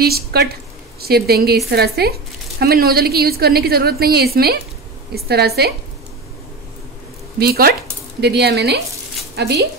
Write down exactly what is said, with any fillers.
Fish cut shape देंगे इस तरह से। हमें नोजल की यूज करने की जरूरत नहीं है इसमें। इस तरह से वी कट दे दिया मैंने। अभी